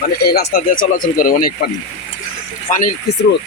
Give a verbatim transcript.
মানে এই রাস্তা দিয়ে চলাচল করে অনেক পানি, পানির স্রোত।